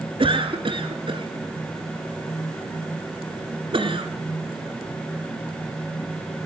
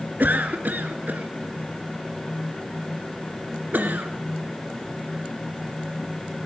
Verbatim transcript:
(no speech)